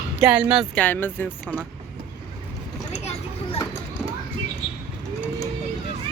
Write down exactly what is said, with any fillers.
Gelmez gelmez insana.